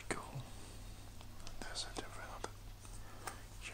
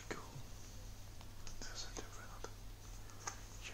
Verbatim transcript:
Cool. That's a different.